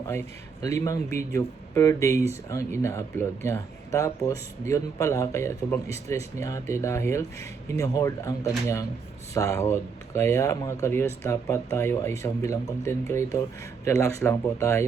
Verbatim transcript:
ay limang video per days ang ina-upload niya. Tapos yun pala, kaya sobrang stress ni ate dahil hini-hoard ang kanyang sahod. Kaya mga careers, dapat tayo ay isang bilang content creator, relax lang po tayo.